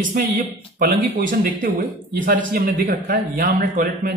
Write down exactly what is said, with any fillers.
इसमें ये पलंग की पोजीशन देखते हुए ये सारी चीज हमने देख रखा है। यहाँ हमने टॉयलेट में